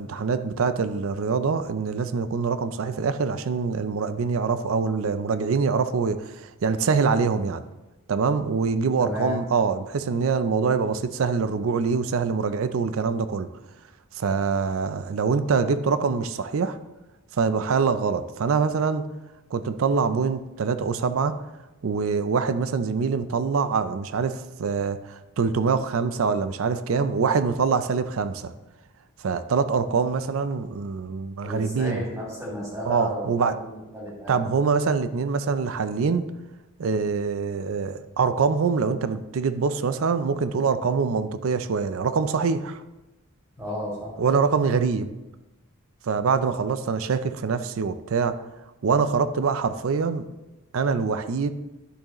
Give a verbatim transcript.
الامتحانات بتاعة الرياضة إن لازم يكون رقم صحيح في الآخر عشان المراقبين يعرفوا أو المراجعين يعرفوا، يعني تسهل عليهم يعني. تمام، ويجيبوا أرقام تمام. اه بحيث إن هي الموضوع يبقى بسيط، سهل الرجوع ليه وسهل مراجعته والكلام ده كله. فلو أنت جبت رقم مش صحيح فيبقى حالك غلط. فأنا مثلا كنت مطلع بوينت تلاتة أو سبعة، وواحد مثلا زميلي مطلع مش عارف آه، تلتمية وخمسة ولا مش عارف كام، وواحد مطلع سالب خمسة. فتلات ارقام مثلا مم، ازاي في غريبين. نفس المسألة اه وبعد وأرقام طب مختلفة؟ هما مثلا الاتنين مثلا اللي حالين آه، ارقامهم لو انت بتيجي تبص مثلا ممكن تقول ارقامهم منطقية شوية، يعني رقم صحيح اه صح. وانا رقمي غريب. فبعد ما خلصت انا شاكك في نفسي وبتاع، وانا خرجت بقى حرفيا انا الوحيد